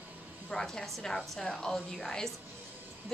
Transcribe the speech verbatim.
broadcast it out to all of you guys.